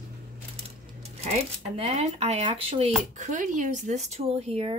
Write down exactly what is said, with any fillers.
Okay, and then I actually could use this tool here